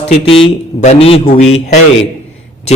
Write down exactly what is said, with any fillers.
स्थिति बनी हुई है